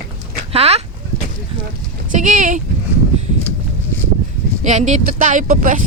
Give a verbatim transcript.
Ha? Sige. Yan, dito tayo papwesto.